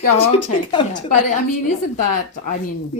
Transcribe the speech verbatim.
Oh, okay. Yeah. But I mean, isn't that, I mean,